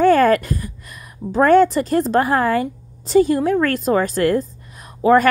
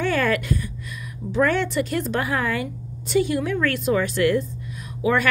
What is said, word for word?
Brad, Brad took his behind to human resources, or